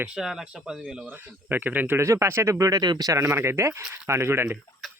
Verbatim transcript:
లక్ష లక్ష పదివేల వరకు. Okay friends చూడొచ్చు. ఫస్ట్ అయితే బ్రూడ్ అయితే చూపిస్తారండి మనకైతే. అండ్ చూడండి